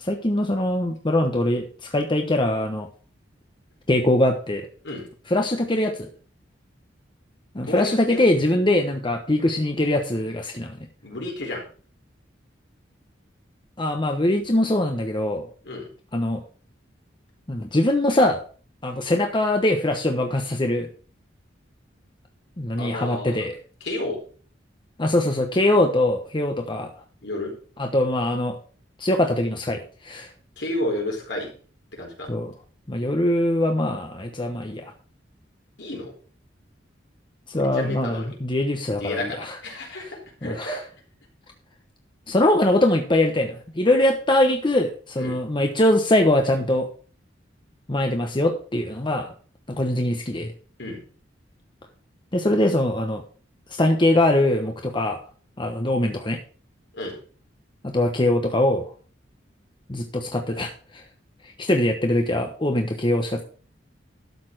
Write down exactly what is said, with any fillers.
最近のその、バロラント俺使いたいキャラの傾向があって、うん。フラッシュ焚けるやつ。フラッシュ焚けて自分でなんかピークしに行けるやつが好きなのね。ブリーチじゃん。ああ、まあブリーチもそうなんだけど、うん。あの、なんだ自分のさ、あの背中でフラッシュを爆発させるのにハマってて。ケーオー? あ、そうそうそう、ケーオー と、ケーオー とか、夜あと、まああの、強かった時のスカイ。ケーオー 夜スカイって感じか。そう。まあ夜はまあ、あいつはまあいいや。いいの？それはまあ、デュエリストだからいいや。その他のこともいっぱいやりたいの。いろいろやった挙句、その、うん、まあ一応最後はちゃんと前出ますよっていうのが、個人的に好きで。うん、で、それでその、あの、スタン系がある目とか、あの、ドーメンとかね。うん、あとは ケーオー とかをずっと使ってた。一人でやってるときは、オーメンと ケーオー しか